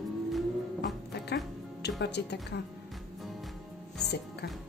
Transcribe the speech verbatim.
O, taka? Czy bardziej taka sypka?